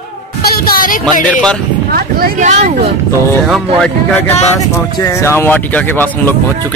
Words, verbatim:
मंदिर पर क्या हुआ? तो हम वाटिका के पास पहुँचे हैं। श्याम वाटिका के पास हम लोग पहुँच चुके हैं।